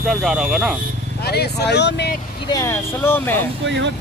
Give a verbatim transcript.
चल जा रहा होगा ना। अरे स्लो में गिरे हैं, स्लो में हमको यहाँ